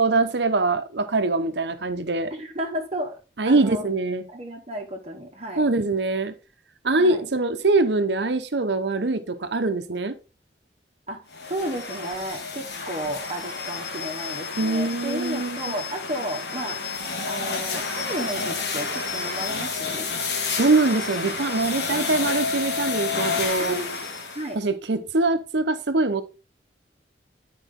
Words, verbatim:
相談すればわかるよみたいな感じで。そう。あ、いいですね。ありがたいことに。はい。そうですね。はい、その成分で相性が悪いとかあるんですね。あ、そうですね。結構あるかもしれないですね。っていうのと、あと、まあ、あの、タンの液って結構飲まれますよね。そうなんですよ。ビタミン、大体マルチビタミンと、あと、はい、私、血圧がすごいも